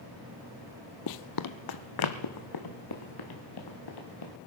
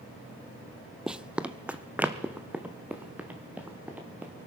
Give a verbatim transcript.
(no speech)